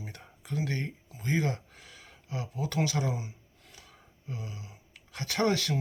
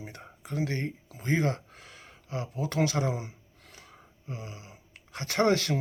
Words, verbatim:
합니다. 그런데 우리가 어, 보통 사람은 어, 하찮은 식